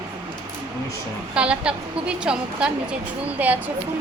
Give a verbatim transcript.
কালারটা খুবই চমৎকার, নিচে ঝুল দেওয়া আছে ফুল